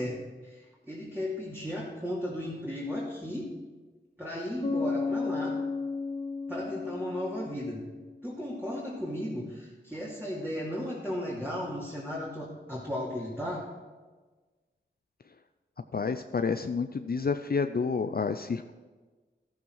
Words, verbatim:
Ele quer pedir a conta do emprego aqui para ir embora para lá, para tentar uma nova vida. Tu concorda comigo que essa ideia não é tão legal no cenário atu- atual que ele está? Rapaz, parece muito desafiador as circunstâncias